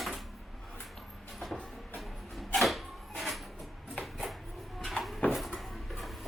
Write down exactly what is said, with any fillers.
(no speech)